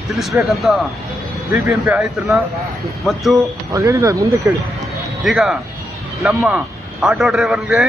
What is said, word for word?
ತಿಳಿಸಬೇಕಂತ BBMP ಆಯುಕ್ತರನ್ನ ಮತ್ತು ಮುಂದೆ ಕೇಳಿ ಈಗ ನಮ್ಮ ಆಟೋ ಡ್ರೈವರ್ಗೆ